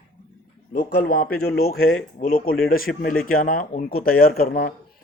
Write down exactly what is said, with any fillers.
local वहाँ पे जो लोग हैं वो लोग को लीडरशिप में लेके आना, उनको तैयार करना,